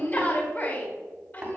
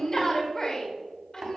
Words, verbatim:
not afraid. I'm